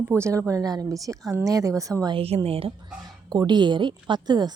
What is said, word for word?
പൂജകൾ പുനരാരംഭിച്ച് അന്നേ ദിവസം വൈകുന്നേരം കൊടിയേറി പത്ത് ദിവസം